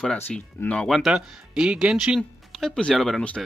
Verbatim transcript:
fuera así no aguanta. Y Genshin, eh, pues ya lo verán ustedes.